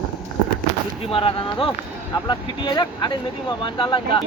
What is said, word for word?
बुद्धि मारा था ना तो अपना खिटी है जब आधे नदी में बांध डाला